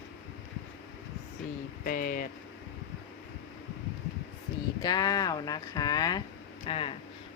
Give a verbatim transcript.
สี่แปดสี่เก้านะคะอ่า